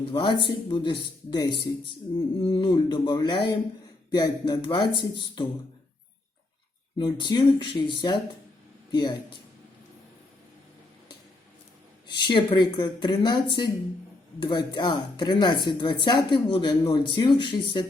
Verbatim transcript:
двадцять буде десять. нуль додаємо, п'ять на двадцять, сто. нуль цілих шістдесят п'ять. Ще приклад. тринадцять, а, тринадцять двадцятих буде нуль цілих шістдесят